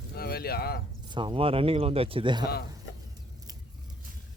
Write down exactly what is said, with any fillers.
வேலையா செம்ம ரன்னிங்கில் வந்து வச்சுது.